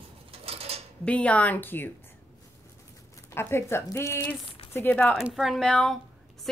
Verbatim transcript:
Beyond cute. I picked up these to give out in friend mail.